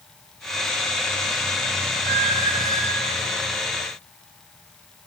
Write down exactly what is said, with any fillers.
(no speech)